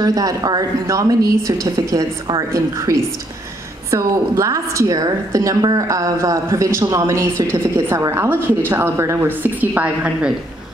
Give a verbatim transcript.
that our nominee certificates are increased. So last year, the number of uh, provincial nominee certificates that were allocated to Alberta were six thousand five hundred.